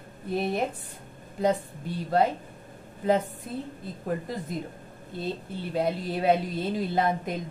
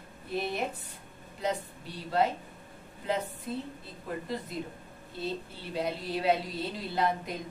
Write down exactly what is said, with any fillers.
ax plus by plus c equal to zero. a ಇಲ್ಲಿ value a value ಏನು ಇಲ್ಲ ಅಂತ